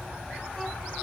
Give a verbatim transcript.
(no speech)